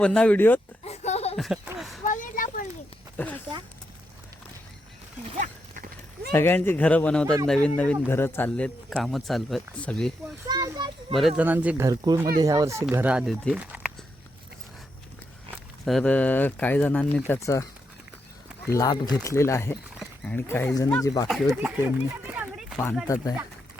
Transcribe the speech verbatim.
पुन्हा व्हिडिओत सगळ्यांची घरं बनवतात, नवीन नवीन घरं चाललेत, कामं चालू आहेत सगळी. बरेच जणांची घरकुलमध्ये ह्या वर्षी घरं आली होती, तर काही जणांनी त्याचा लाभ घेतलेला आहे आणि काही जण जी बाकी होती त्यांनी बांधतात आहे.